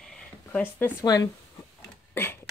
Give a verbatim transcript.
Of course, this one